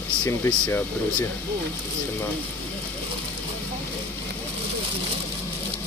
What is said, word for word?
сімдесят, друзі, ціна.